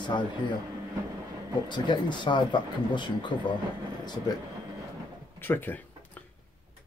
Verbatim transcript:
Inside here, but to get inside that combustion cover, it's a bit tricky.